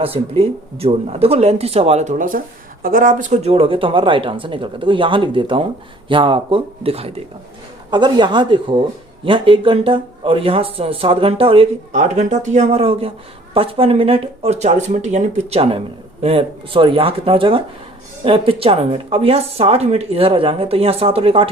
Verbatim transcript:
Simply जोड़ना। देखो lengthy सवाल है थोड़ा सा, अगर आप इसको जोड़ोगे तो हमारा राइट आंसर निकल गया। देखो यहाँ लिख देता हूँ, यहाँ आपको दिखाई देगा। अगर यहाँ देखो, यहाँ एक घंटा और यहाँ सात घंटा और एक आठ घंटा, तो ये हमारा हो गया पचपन मिनट और चालीस मिनट यानी पचानवे मिनट। सॉरी यहाँ कितना हो जाएगा, पचानवे मिनट। अब यहाँ साठ मिनट इधर आ जाएंगे तो यहाँ सात और एक आठ